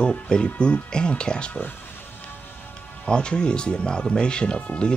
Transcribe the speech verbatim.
Betty Boop, and Casper. Audrey is the amalgamation of Leela